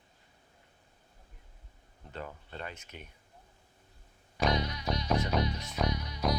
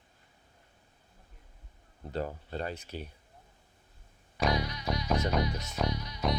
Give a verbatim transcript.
do rajskiej cenotes.